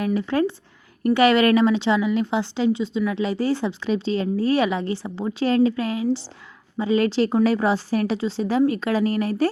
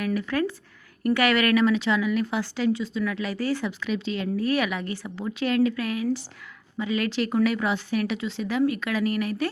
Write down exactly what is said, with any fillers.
అండి ఫ్రెండ్స్, ఇంకా ఎవరైనా మన ఛానల్ని ఫస్ట్ టైం చూస్తున్నట్లయితే సబ్స్క్రైబ్ చేయండి, అలాగే సపోర్ట్ చేయండి ఫ్రెండ్స్. మరి లేట్ చేయకుండా ఈ ప్రాసెస్ ఏంటో చూసేద్దాం. ఇక్కడ నేనైతే